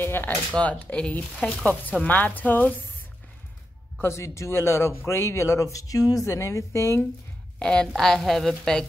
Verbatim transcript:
I got a pack of tomatoes because we do a lot of gravy, a lot of stews and everything. And I have a bag